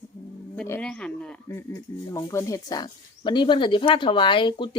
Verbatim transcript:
เพิ่นอยู่ในหันล่ะอืมๆๆหม่องเพิ่นเฮ็ดสร้างวันนี้เพิ่นก็สิพาถวายกุฏิ